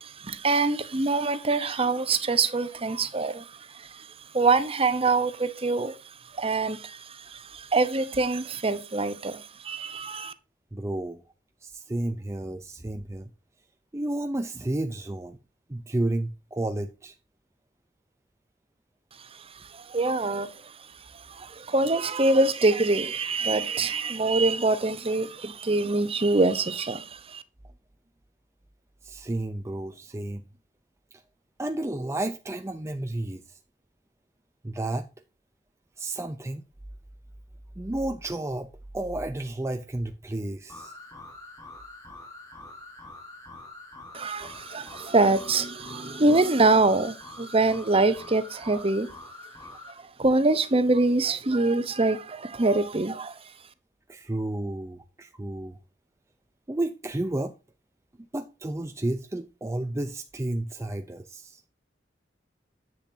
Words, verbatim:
And no matter how stressful things were, one hang out with you and everything felt lighter. Bro, same here, same here. You are my safe zone during college. Yeah, college gave us degree, but more importantly, it gave me you as a friend. Same, bro, same. And a lifetime of memories. That something no job or adult life can replace. Facts. Even now, when life gets heavy, college memories feels like a therapy. True, true. We grew up, but those days will always stay inside us.